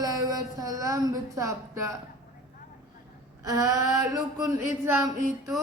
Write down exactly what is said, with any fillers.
Wasallam bersabda, rukun Islam itu